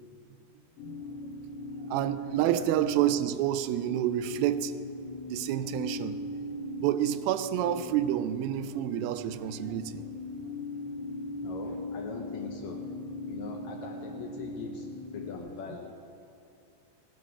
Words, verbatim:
And lifestyle choices also, you know, reflect the same tension. But is personal freedom meaningful without responsibility? No, I don't think so. You know, accountability gives freedom value.